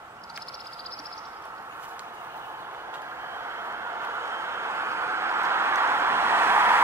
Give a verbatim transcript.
(no speech)